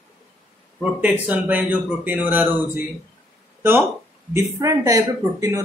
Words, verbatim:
protection जो protein गुरा रोचे तो डिफरेंट टाइप प्रोटीन